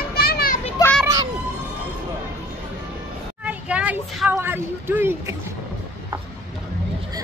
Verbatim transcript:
Hi guys, how are you doing?